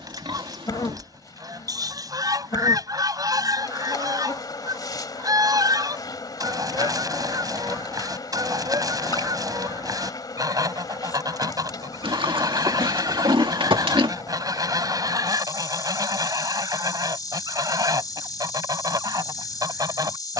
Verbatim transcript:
(no speech)